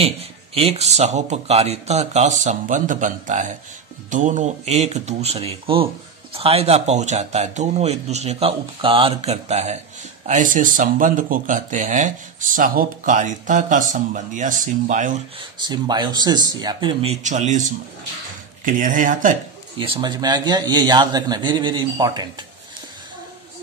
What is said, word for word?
एक सहोपकारिता का संबंध बनता है, दोनों एक दूसरे को फायदा पहुंचाता है, दोनों एक दूसरे का उपकार करता है। ऐसे संबंध को कहते हैं सहोपकारिता का संबंध या सिम्बायो सिम्बायोसिस या फिर म्यूचुअलिज्म। क्लियर है यहाँ तक? ये समझ में आ गया? ये याद रखना, वेरी वेरी इंपॉर्टेंट।